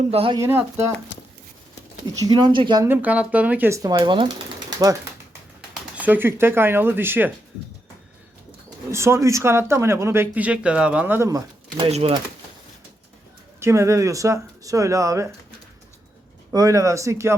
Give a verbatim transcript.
Daha yeni, hatta iki gün önce kendim kanatlarını kestim hayvanın. Bak, sökük, tek aynalı dişi. Son üç kanatta mı ne? Bunu bekleyecekler abi, anladın mı? Mecburen. Kime veriyorsa söyle abi. Öyle versin ki